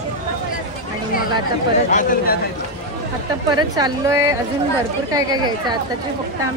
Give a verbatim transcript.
आणि मग आता परत आता परत चाललोय. अजून भरपूर काय काय घ्यायचं. आताची फक्त